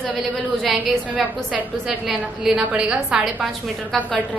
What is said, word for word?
Available हो जाएंगे। इसमें भी आपको सेट टू सेट लेना लेना पड़ेगा। साढ़े पांच मीटर का कट